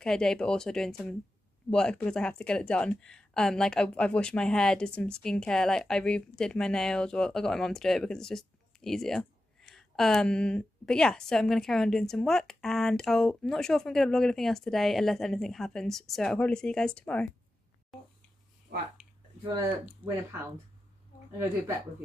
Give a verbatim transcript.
self-care day, but also doing some work because I have to get it done. Um, like I, I've washed my hair, did some skincare, like I redid my nails, or I got my mum to do it because it's just easier. Um, but yeah, so I'm going to carry on doing some work, and I'll, I'm not sure if I'm going to vlog anything else today unless anything happens, so I'll probably see you guys tomorrow. Right, do you want to win a pound? I'm going to do a bet with you.